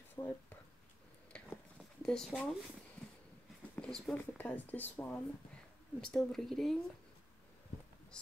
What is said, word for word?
flip this one, this book, because this one I'm still reading,